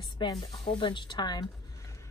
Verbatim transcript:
spend a whole bunch of time